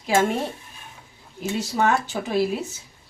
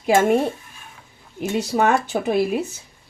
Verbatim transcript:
আজকে আমি ইলিশ মাছ, ছোট ইলিশ